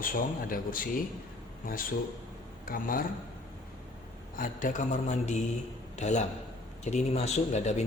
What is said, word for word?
kosong, ada kursi. Masuk kamar, ada kamar mandi dalam. Jadi ini masuk nggak ada pintu.